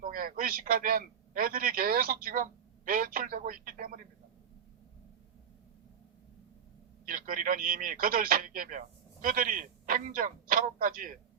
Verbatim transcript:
운동에 의식화된 애들이 계속 지금 배출되고 있기 때문입니다. 길거리는 이미 그들 세계며 그들이 행정, 사고까지